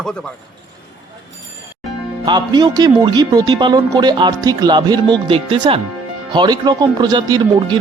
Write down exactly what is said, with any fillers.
হতে পারে না। আপনিও কি মুরগি প্রতিপালন করে আর্থিক লাভের মুখ দেখতে চান? হরেক রকম প্রজাতির মুরগির